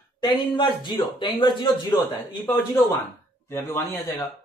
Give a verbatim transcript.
Tan inverse zero, tan inverse zero zero होता है, ई power zero one, तो यहाँ पे वन ही आ जाएगा।